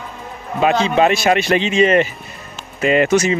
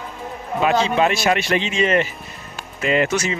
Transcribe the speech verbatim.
बाकी बारिश शारिश लगी दी है ते तुसी